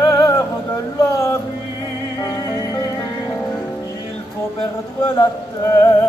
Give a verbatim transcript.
de la vie, il faut perdre la terre.